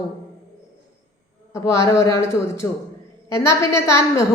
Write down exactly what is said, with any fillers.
അപ്പോൾ ആരോ ഒരാൾ ചോദിച്ചു, എന്നാൽ പിന്നെ താൻ മെഹു